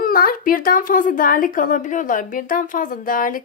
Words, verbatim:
Bunlar birden fazla değerlik alabiliyorlar. Birden fazla değerlik